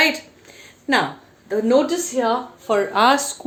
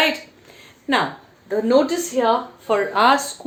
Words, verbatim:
Right? Now, the notice here for our school